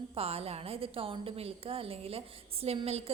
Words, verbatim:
പാലാണ് ഇത് toned milk അല്ലെങ്കിൽ സ്ലിം മിൽക്ക്